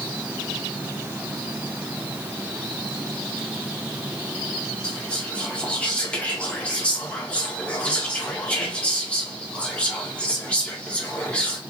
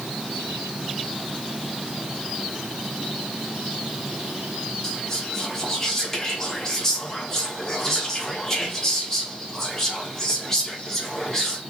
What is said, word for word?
Just to get away, just slow out. And then just try and change this. Lives on this respect as always.